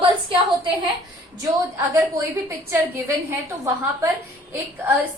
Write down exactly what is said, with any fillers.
symbols क्या होते हैं, जो अगर कोई भी पिक्चर गिवन है तो वहां पर एक